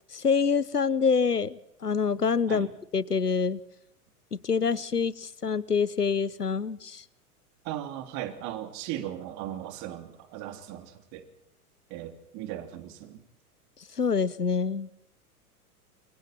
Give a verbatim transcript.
声優さんで、あの、ガンダムはい。に出てる池田秀一さんっていう声優さん。ああ、はい。あの、シードの、あの、アスランとか、あ、じゃあアスランじゃなくて、えーみたいな感じですよね。そうですね。